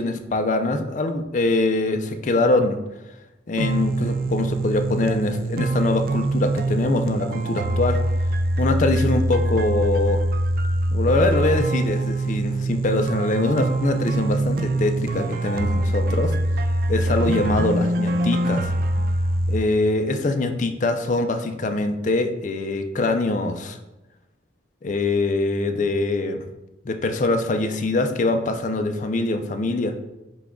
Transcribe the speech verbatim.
paganas al- eh, se quedaron en, ¿cómo se podría poner en, es- en esta nueva cultura que tenemos, ¿no? La cultura actual. Una tradición un poco, lo voy a lo voy a decir, es decir, sin pelos en la lengua, es una, una tradición bastante tétrica que tenemos nosotros, es algo llamado las ñatitas. Eh, estas ñatitas son básicamente eh, cráneos eh, de, de personas fallecidas que van pasando de familia en familia.